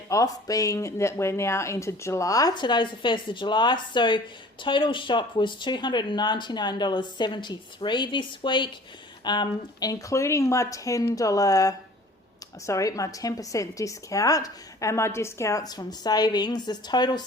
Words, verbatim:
off, being that we're now into July. Today's the first of July, so total shop was two hundred ninety-nine dollars and seventy-three cents this week, um, including my ten dollars, sorry, my ten percent discount and my discounts from savings. The total